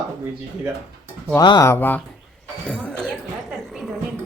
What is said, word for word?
વાહ વાહ